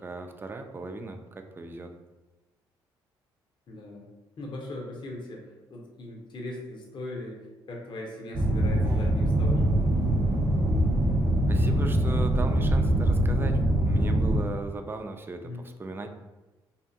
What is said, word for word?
А вторая половина как повезет. Да. Ну, большое спасибо тебе за такие интересные истории, как твоя семья собирается за одним столом. Спасибо, что дал мне шанс это рассказать. Мне было забавно все это Мгм. повспоминать.